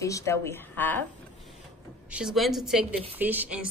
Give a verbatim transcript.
fish that we have. She's going to take the fish and